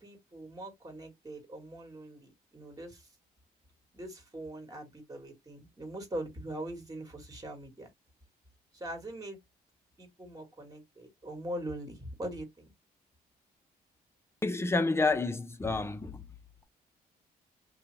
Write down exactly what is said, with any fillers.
people more connected or more lonely. You know, this this phone habit of a thing. You know, most of the people are always using it for social media. So has it made people more connected or more lonely? What do you think? If social media is um